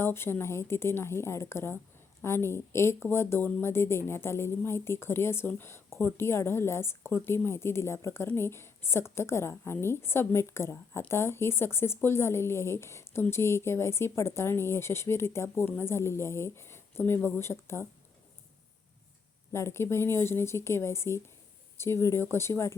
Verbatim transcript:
Option आहे तिथे नाही ॲड करा आणि एक व दोन मध्ये देण्यात आलेली माहिती खरी असून खोटी आढळल्यास खोटी माहिती दिल्याप्रकरणी सक्त करा आणि सबमिट करा। आता ही सक्सेसफुल झालेली आहे। तुमची ई के वाय सी पडताळणी यशस्वीरित्या पूर्ण झालेली आहे। तुम्ही बघू शकता। लाडकी बहीण योजनेची के वाय सी ची व्हिडिओ कशी वाटली